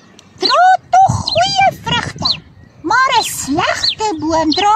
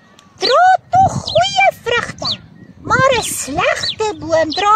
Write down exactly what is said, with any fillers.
dra tog goeie vrugte, maar 'n slegte boom dra